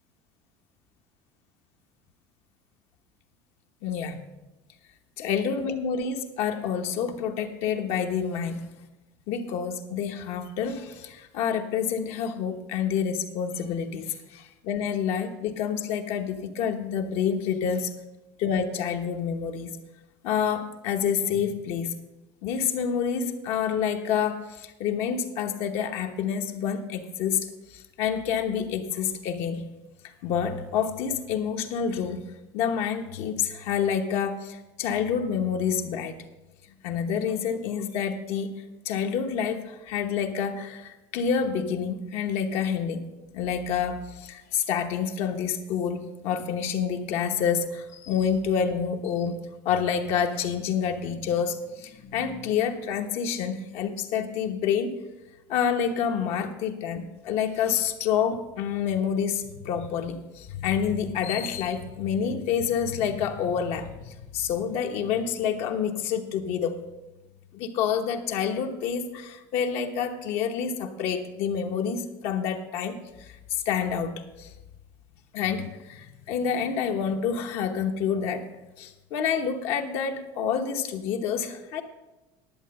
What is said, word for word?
Yeah. Childhood memories are also protected by the mind because they often uh, represent a hope and the responsibilities. When a life becomes like a difficult, the brain returns to my childhood memories uh, as a safe place. These memories are like a reminds us that the happiness one exists and can be exist again. But of this emotional role, the mind keeps her like a childhood memories bright. Another reason is that the childhood life had like a clear beginning and like a ending, like a startings from the school or finishing the classes, moving to a new home or like a changing our teachers. And clear transition helps that the brain uh, like a mark the time, like a strong mm, memories properly. And in the adult life, many phases like a overlap. So the events like a mixed together because the childhood phase were like a clearly separate the memories from that time stand out. And in the end, I want to uh, conclude that when I look at that all this together, I